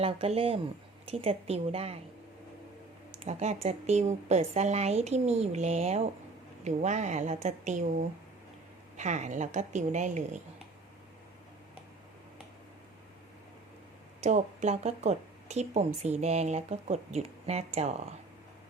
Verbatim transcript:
เราก็เริ่มที่จะติวได้เราก็อาจจะติวเปิดสไลด์ที่มีอยู่แล้วหรือว่าเราจะติวผ่านเราก็ติวได้เลยจบเราก็กดที่ปุ่มสีแดงแล้วก็กดหยุดหน้าจอ